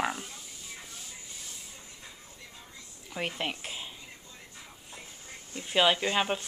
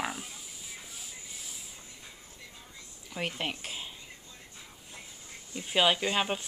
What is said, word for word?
What do you think? You feel like you have a